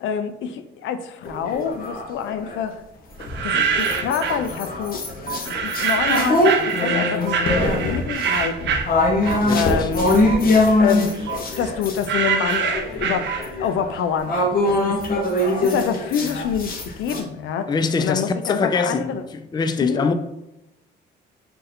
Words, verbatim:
Ähm, ich, als Frau wirst du einfach, körperlich hast du neun dass du, dass du einen Mann über, overpowern kannst. Das ist einfach physisch mir nicht gegeben. Ja? Richtig, das kannst du vergessen. Richtig, da